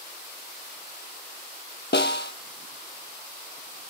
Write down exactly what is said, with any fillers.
(no speech)